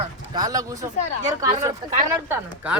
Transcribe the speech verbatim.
కార్లో కూర్చో కార్ నడుపుతాను